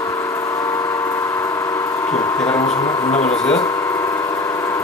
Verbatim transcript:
Llegaremos a una, una velocidad